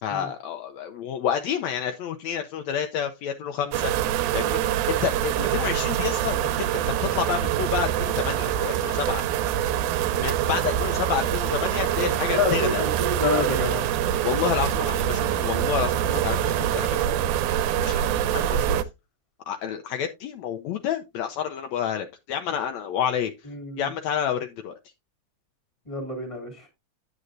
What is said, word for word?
ف آه. و وقديمة يعني ألفين واتنين ألفين وتلاتة في ألفين وخمسة لكن أنت ألفين وعشرين دي أصلًا أنت بتطلع بقى من فوق بقى ألفين وتمانية ألفين وسبعة يعني بعد ألفين وسبعة ألفين وتمانية تلاقي الحاجة بتغلى والله العظيم والله العظيم الحاجات دي موجودة بالأسعار اللي أنا بقولها لك يا عم. أنا أنا وعلى إيه؟ يا عم تعالى أوريك دلوقتي. يلا بينا يا باشا.